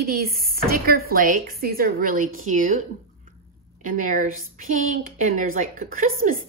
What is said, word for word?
These sticker flakes, these are really cute. And there's pink and there's like a Christmas